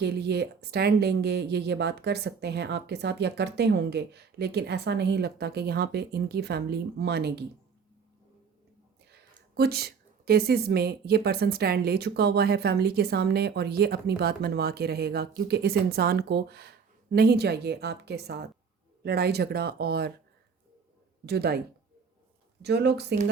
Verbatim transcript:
के लिए स्टैंड लेंगे, ये ये बात कर सकते हैं आपके साथ या करते होंगे, लेकिन ऐसा नहीं लगता कि यहाँ पे इनकी फैमिली मानेगी। कुछ केसेस में ये पर्सन स्टैंड ले चुका हुआ है फैमिली के सामने और ये अपनी बात मनवा के रहेगा, क्योंकि इस इंसान को नहीं चाहिए आपके साथ लड़ाई झगड़ा और जुदाई। जो लोग सिंगल